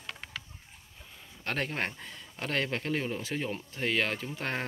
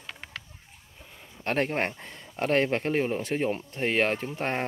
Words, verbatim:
Ở đây các bạn, ở đây về cái liều lượng sử dụng thì chúng ta